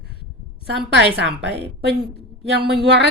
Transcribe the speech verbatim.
sampai-sampai pen, yang menyuarakan